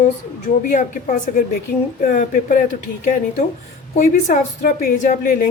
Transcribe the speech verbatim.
जो भी आपके पास अगर बेकिंग पेपर है तो ठीक है, नहीं तो कोई भी साफ़ सुथरा पेज आप ले लेंगे।